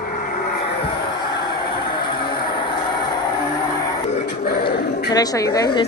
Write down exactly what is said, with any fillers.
Did I show you guys this?